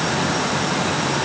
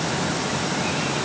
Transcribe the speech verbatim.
(no speech)